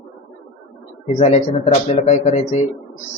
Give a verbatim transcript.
हे झाल्याच्या नंतर आपल्याला काय करायचंय,